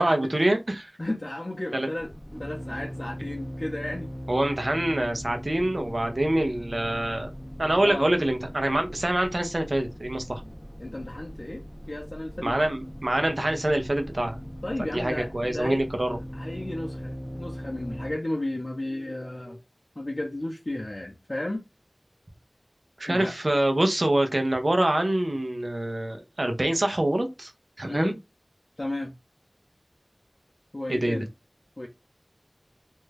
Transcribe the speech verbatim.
طبعا بتقول ايه؟ امتحان ممكن يبقى تلات ثلاث ثلاث ساعات ساعتين كده يعني. هو امتحان ساعتين وبعدين ال انا هقول لك اه، هقول لك الامتحان. انا مع... بس احنا معانا امتحان السنه اللي فاتت، ايه مصلحه؟ انت امتحنت ايه فيها السنة اللي فاتت؟ معانا معانا امتحان السنه اللي فاتت بتاعها، طيب يا فدي عم، حاجه ده كويسه ده ممكن هي- يكرروا. هيجي نسخة نسخة من الحاجات دي، ما بي ما بي آه، ما بيجددوش فيها يعني، فاهم؟ مش انت. عارف. آه، بص هو كان عباره عن آه، أربعين صح وغلط. امم تمام. تمام. ايه وايه ده ايه تاني؟ ده؟ وايه؟